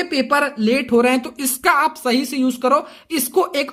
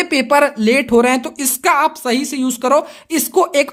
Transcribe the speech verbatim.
paper late हो रहे हैं तो इसका आप सही से यूज करो, इसको एक